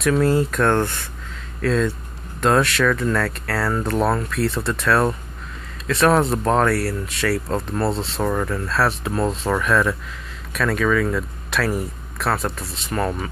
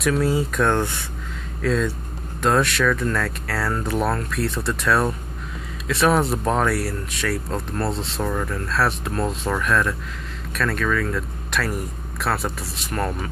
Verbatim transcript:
to me because it does share the neck and the long piece of the tail. It still has the body and shape of the mosasaur and has the mosasaur head, kind of getting rid of the tiny concept of a small